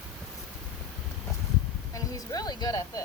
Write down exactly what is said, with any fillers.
And he's really good at this.